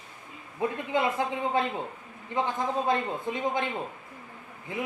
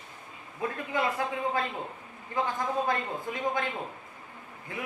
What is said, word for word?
বডিটো কিবা লৰচৰ কৰিব পাৰিব, কিবা কথা ক'ব পাৰিব, চলিব পাৰিব।